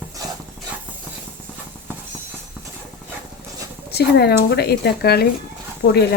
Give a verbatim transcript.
ഇച്ചിരി നേരം കൂടെ ഈ തക്കാളി പൊടിയെല്ലാം